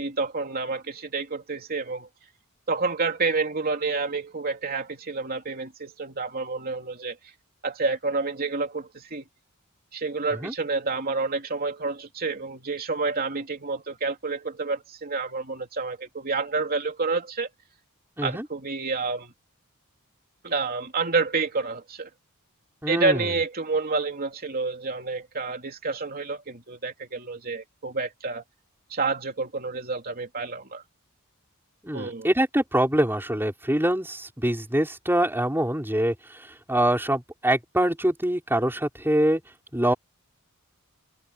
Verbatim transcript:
তখন আমাকে সেটাই করতে হইছে এবং তখনকার পেমেন্ট গুলো নিয়ে আমি খুব একটা হ্যাপি ছিলাম না। পেমেন্ট সিস্টেমটা আমার মনে হলো যে, আচ্ছা এখন আমি যেগুলো করতেছি সেগুলোর হুম, হুম। পিছনে তো আমার অনেক সময় খরচ হচ্ছে এবং যে সময়টা আমি ঠিকমতো ক্যালকুলেট করতে পারতেছি না, আমার মনে হচ্ছে আমাকে খুবই আন্ডার ভ্যালু করা হচ্ছে। হুম, আর হুম। খুবই আম আম আন্ডার পে করা হচ্ছে। এটা হুম। নিয়ে একটু মন মালিন্য ছিল যে অনেক আ ডিসকাশন হইলো কিন্তু দেখা গেল যে খুব একটা সাহায্যকর কোনো রেজাল্ট আমি পাইলাম না। হুম, হুম, এটা একটা প্রবলেম আসলে। ফ্রিল্যান্স বিজনেসটা এমন যে আ সব একবার যদি কারো সাথে ল